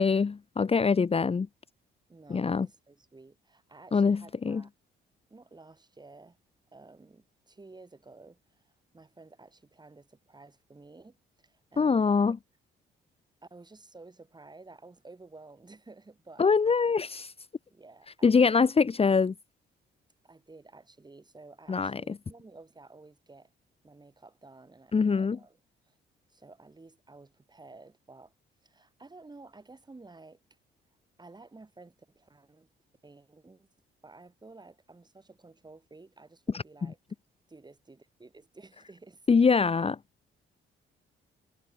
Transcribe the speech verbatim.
I'll get ready then. No, yeah. That's so sweet. I actually Honestly. Had that, not last year, um, two years ago, my friends actually planned a surprise for me. And I was like, Oh, I was just so surprised. I was overwhelmed. But oh no. yeah, I Did you get think nice pictures? I did actually. So I actually, Nice. normally obviously I always get my makeup done and like my hair Mm-hmm. done. So at least I was prepared. But I don't know. I guess I'm like, I like my friends to plan things, but I feel like I'm such a control freak. I just want to be like, do this, do this, do this, do this. Yeah.